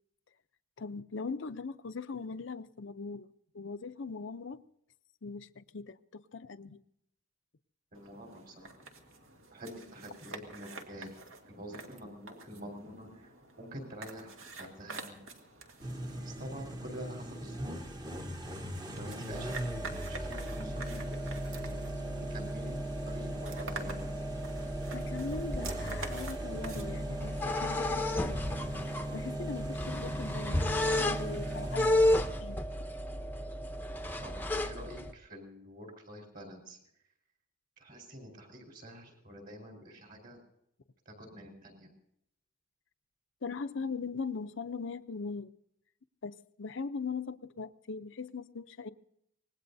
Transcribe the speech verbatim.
طب لو انت قدامك وظيفة مملة بس مضمونة، ووظيفة مغامرة بس مش أكيدة، تختار أنهي؟ المغامرة بصراحة. بحب التحديات والمواجهات. الوظيفة المضمونة المضمونة ممكن تريح ما تزهقش، بس طبعا كل ده لها فلوس، ما بتبقاش مش أي فلوس تكملي الطريق ولا تغيري. هكمل بس هحاول أطورها، يعني أحس نفسي أحسن. بحس لما كنت وظيفة معينة بتديني راحة وقيمة. طب إيه رأيك في ال work life balance؟ تحسي إن تحقيقه سهل ولا دايما بيبقى في حاجة بتاخد من التانية؟ صراحة صعب جدا نوصل له مية في المية، بس بحاول إن أنا أظبط وقتي بحيث مظلمش أي